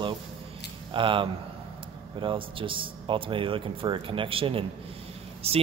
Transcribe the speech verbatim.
slope. Um, but I was just ultimately looking for a connection and